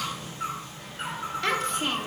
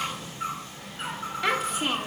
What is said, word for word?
Upset.